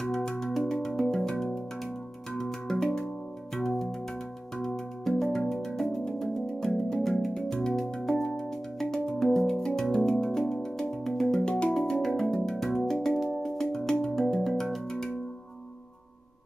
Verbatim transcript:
(no speech)